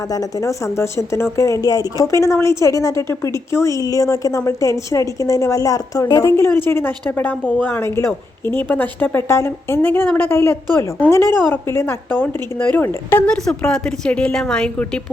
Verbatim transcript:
സമാധാനത്തിനോ സന്തോഷത്തിനോ ഒക്കെ വേണ്ടിയായിരിക്കും. അപ്പോൾ പിന്നെ നമ്മൾ ഈ ചെടി നട്ടിട്ട് പിടിക്കൂ ഇല്ലയോ എന്നൊക്കെ നമ്മൾ ടെൻഷൻ അടിക്കുന്നതിന് വല്ല അർത്ഥമുണ്ട്? ഏതെങ്കിലും ഒരു ചെടി നഷ്ടപ്പെടാൻ പോവുകയാണെങ്കിലോ ഇനിയിപ്പോൾ നഷ്ടപ്പെട്ടാലും എന്തെങ്കിലും നമ്മുടെ കയ്യിൽ എത്തുമല്ലോ, അങ്ങനെ ഒരു ഉറപ്പിൽ നട്ടുകൊണ്ടിരിക്കുന്നവരും ഉണ്ട്. പെട്ടെന്നൊരു സുപ്രഭാതത്തിൽ ചെടിയെല്ലാം വാങ്ങിക്കൂട്ടി